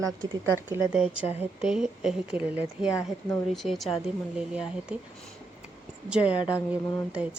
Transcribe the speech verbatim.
किती तारखेला द्यायचे आहेत ते हे केलेले आहेत. हे आहेत नवरीचे, याच्या आधी म्हणलेली आहे ते जया डांगे म्हणून त्याचं